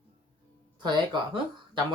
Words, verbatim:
เท่าไหร่ก่อนเฮ้ยจำ